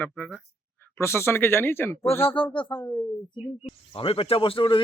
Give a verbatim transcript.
আপনারা প্রশাসনকে জানিয়েছেন? প্রশাসনকে আমি পেচ্চা বসতে